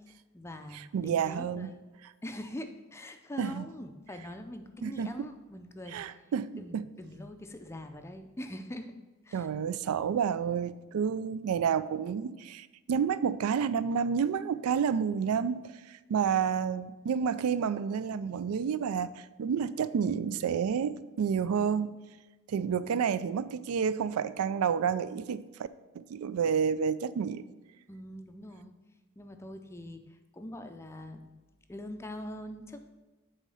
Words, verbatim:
Và Già hơn. không, phải nói là mình có kinh nghiệm, buồn cười. Đừng đừng lôi cái sự già vào đây. Trời ơi, sợ bà ơi, cứ ngày nào cũng nhắm mắt một cái là 5 năm, nhắm mắt một cái là mười năm. Mà nhưng mà khi mà mình lên làm quản lý với bà, đúng là trách nhiệm sẽ nhiều hơn. Thì được cái này thì mất cái kia, không phải căng đầu ra nghỉ thì phải chịu về về trách nhiệm. Ừm, đúng rồi. Nhưng mà tôi thì cũng gọi là lương cao hơn, chức